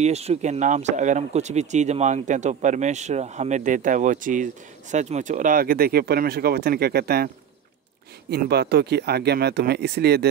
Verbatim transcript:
यीशु के नाम से अगर हम कुछ भी चीज़ मांगते हैं तो परमेश्वर हमें देता है वो चीज़ सचमुच। और आगे देखिए परमेश्वर का वचन क्या कहते हैं, इन बातों की आज्ञा मैं तुम्हें इसलिए दे